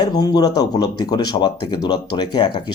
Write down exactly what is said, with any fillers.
ভঙ্গুরতা উপলব্ধি করে সবার থেকে দূরত্ব রেখে একাকী